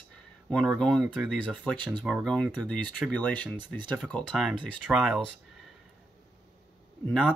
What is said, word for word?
when we're going through these afflictions, when we're going through these tribulations, these difficult times, these trials, not